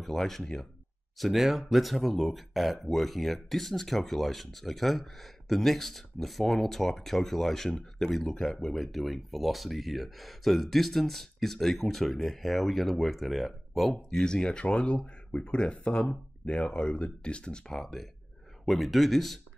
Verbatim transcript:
calculation here. So now let's have a look at working out distance calculations, okay? The next and the final type of calculation that we look at when we're doing velocity here. So the distance is equal to, now how are we going to work that out? Well, using our triangle, we put our thumb now over the distance part there. When we do this,